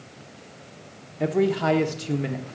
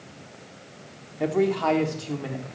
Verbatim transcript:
Every highest human